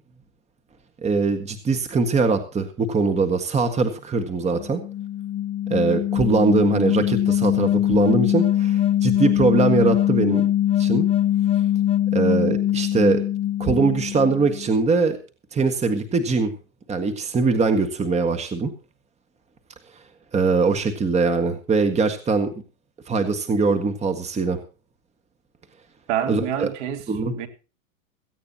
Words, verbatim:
E, ciddi sıkıntı yarattı bu konuda da. Sağ tarafı kırdım zaten. E, kullandığım hani rakette sağ tarafta kullandığım için ciddi problem yarattı benim için. E, işte kolumu güçlendirmek için de tenisle birlikte gym, yani ikisini birden götürmeye başladım. E, o şekilde yani ve gerçekten faydasını gördüm fazlasıyla. Ben yani Özellikle. Hı tenis hı.